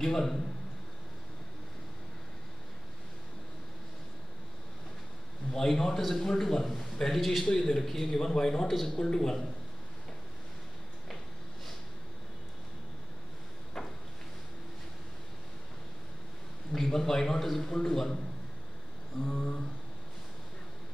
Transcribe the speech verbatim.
given y naught is equal to one, पहली चीज तो ये दे रखी है given y naught is equal to one, given y naught is equal to one, uh,